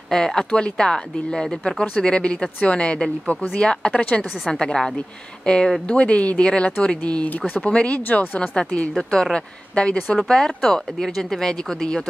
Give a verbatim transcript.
eh, attualità del, del percorso di riabilitazione dell'ipoacusia a trecentosessanta gradi. Eh, due dei, dei relatori di, di questo pomeriggio sono stati il dottor Davide Soloperto, dirigente medico di